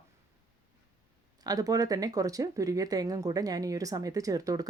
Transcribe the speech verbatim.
അതുപോലെ തന്നെ കുറച്ച് തുരുവിയ തേങ്ങയും കൂടെ ഞാൻ ഈ ഒരു സമയത്ത് ചേർത്ത് കൊടുക്കും.